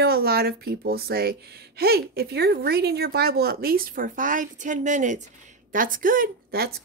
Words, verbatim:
know a lot of people say, hey, if you're reading your Bible at least for five to ten minutes, that's good. That's